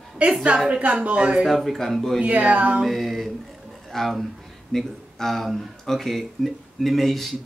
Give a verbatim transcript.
East African boy. East African boy. Yeah. Nime, um, um, okay. Nimeishi